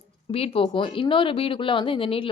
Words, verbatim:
Beat போகும். இன்னொரு பீடுக்குள்ள வந்து இந்த நீடில்